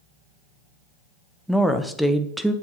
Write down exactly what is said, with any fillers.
Nora stayed too